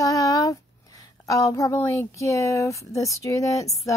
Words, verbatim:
I have, I'll probably give the students the